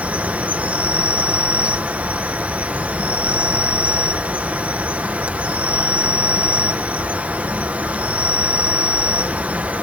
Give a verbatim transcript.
(no speech)